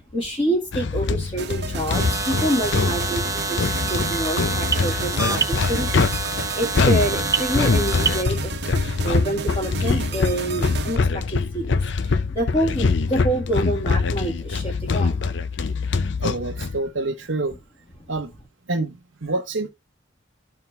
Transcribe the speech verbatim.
Machines take over certain jobs, people might migrate to places with more technical opportunities. It could trigger a new wave of urban development in unexpected cities. The whole, the whole global map might shift again. Oh, that's totally true. Um, and what's in,